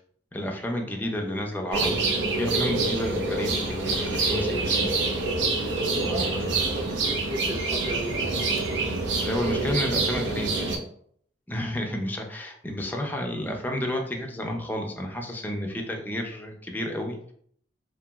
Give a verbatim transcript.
الأفلام الجديدة اللي نازلة العربي، في أفلام جديدة لكريم هو المشكلة إن الأفلام الجديدة مش ع بصراحة الأفلام دلوقتي غير زمان خالص، أنا حاسس إن في تغيير كبير أوي.